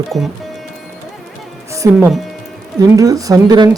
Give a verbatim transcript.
இருக்கும். சிம்மம், இன்று சந்திரன்